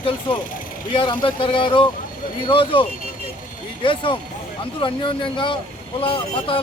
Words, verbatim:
తెలుసు బిఆర్ అంబేద్కర్ గారు ఈరోజు ఈ దేశం అందరూ అన్యోన్యంగా కుల మతాల